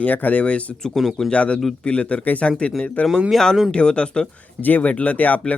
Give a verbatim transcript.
एखाद्या वेळेस चुकून हुकून जादा दूध पिलं तर काही सांगता येत नाही. तर मग मी आणून ठेवत असतो. जे भेटलं ते आपल्या